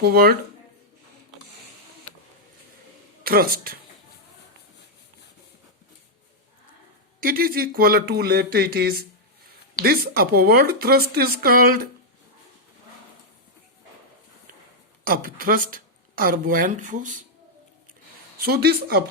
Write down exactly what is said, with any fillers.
upward thrust. It is equal to, let it is, this upward thrust is called upthrust or buoyant force. So this up